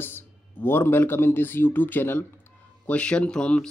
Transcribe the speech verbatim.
warm welcome in this YouTube channel. Question from